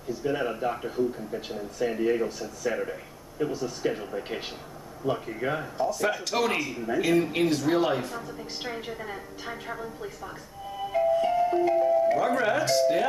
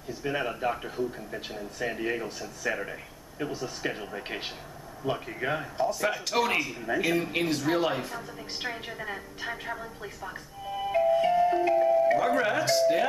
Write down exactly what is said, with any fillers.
He's been at a Doctor Who convention in San Diego since Saturday. It was a scheduled vacation. Lucky guy. Also, Fat Tony in, in his real life. Found something stranger than a time-traveling police box. Rugrats, yeah.